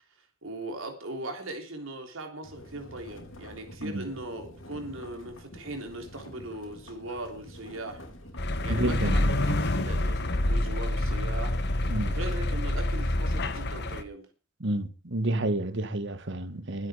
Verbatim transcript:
وأط وأحلى إشي إنه شعب مصر كتير طيب، يعني كتير إمم. إنه بيكون منفتحين إنه يستقبلوا الزوّار والسياح، يعني ما في جدًا. حدا بيتحدى إنه يستقبل الزوّار والسياح، إمم. غير هيك إنه الأكل في مصر جدًا طيب. إمم، دي حقيقة، دي حقيقة فعلًا. آآ